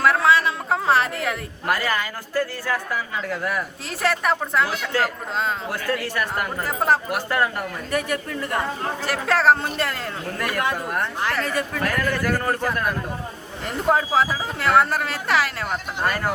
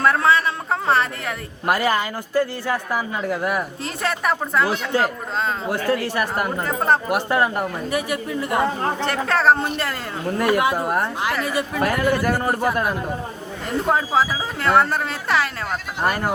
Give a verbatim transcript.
మరి మా నమ్మకం మాది అది. మరి ఆయన వస్తే తీసేస్తా అంటున్నాడు కదా, తీసేస్తే అప్పుడు వస్తే వస్తే తీసేస్తా అంటున్నాడు. వస్తాడంటావు మరి? చెప్పిండుగా, చెప్పాగా ముందే. నేను ముందే చెప్పావా? ఆయన చెప్పిండు ఫైనల్ గా జగన్ ఓడిపోతాడంటావు. ఎందుకు ఓడిపోతాడు? మేమందరం ఎత్తే ఆయనే వస్తాడు. ఆయన